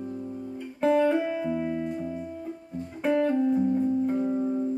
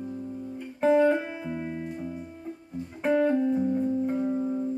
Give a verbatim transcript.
(no speech)